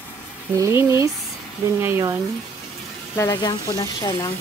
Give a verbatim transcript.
nilinis. Then ngayon, lalagyan ko na siya ng